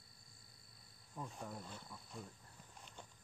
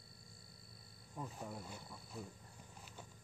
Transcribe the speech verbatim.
I'll start it up, I'll put it.